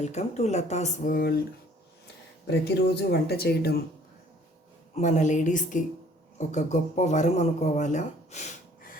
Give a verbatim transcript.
Welcome to Latha's world. ప్రతిరోజు వంట చేయడం మన లేడీస్కి ఒక గొప్ప వరం అనుకోవాలా.